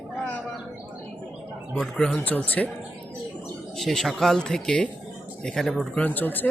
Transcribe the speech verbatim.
Vote গ্রহণ চলছে, সেই সকাল থেকে এখানে ভোট গ্রহণ চলছে।